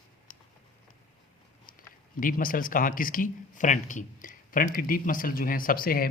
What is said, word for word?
Deep muscles कहाँ किसकी? Front की। फ्रंट की डीप मसल जो है सबसे है